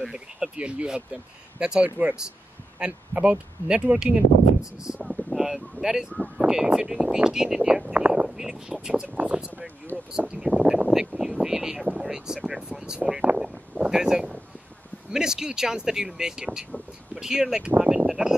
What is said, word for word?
they can help you and you help them. That's how it works. And about networking and conferences, uh, that is, okay, if you're doing a PhD in India and you have a really good conference that goes on somewhere in Europe or something like that, then like, you really have to arrange separate funds for it. And then there is a minuscule chance that you'll make it. But here, like, I'm in the Netherlands.